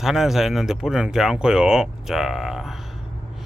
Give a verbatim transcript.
탄환사 했는데 뿌리는 게 않고요. 자,